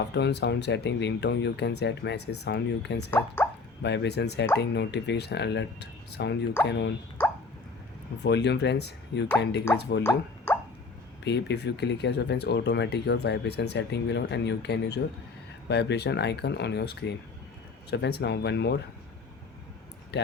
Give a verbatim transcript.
After on sound setting, ringtone you can set, message sound you can set, vibration setting, notification alert sound you can on. Volume friends, you can decrease volume. Beep, if you click here, so friends, automatic your vibration setting will on and you can use your vibration icon on your screen. So friends, now one more